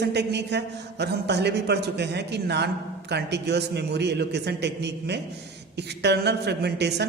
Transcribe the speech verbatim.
technique है और हम पहले भी पढ़ चुके हैं कि non contiguous memory allocation technique में एक्सटर्नल फ्रेगमेंटेशन